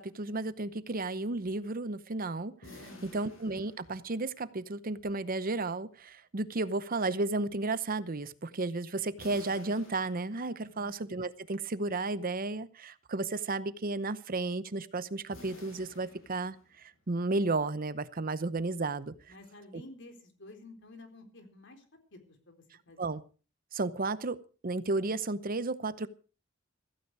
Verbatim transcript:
capítulos, mas eu tenho que criar aí um livro no final. Então também, a partir desse capítulo, eu tenho que ter uma ideia geral do que eu vou falar. Às vezes é muito engraçado isso, porque às vezes você quer já adiantar, né, "Ah, eu quero falar sobre", mas você tem que segurar a ideia, porque você sabe que na frente, nos próximos capítulos, isso vai ficar melhor, né, vai ficar mais organizado. Mas além desses dois, então, ainda vão ter mais capítulos pra você fazer? Bom, são quatro, na em teoria são três ou quatro